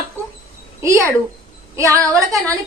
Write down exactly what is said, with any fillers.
ఇయ్యాడు ఎవరికైనా